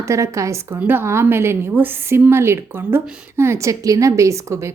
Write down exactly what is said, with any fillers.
ಆ ಥರ ಕಾಯಿಸ್ಕೊಂಡು ಆಮೇಲೆ ನೀವು ಸಿಮ್ಮಲ್ಲಿ ಇಟ್ಕೊಂಡು ಚಕ್ಲಿನ ಬೇಯಿಸ್ಕೋಬೇಕು.